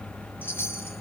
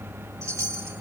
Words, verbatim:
(no speech)